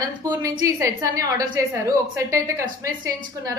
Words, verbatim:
అనంతపూర్ నుంచి ఈ సెట్స్ అన్ని ఆర్డర్ చేశారు. ఒక సెట్ అయితే కస్టమైజ్ చేయించుకున్నారు.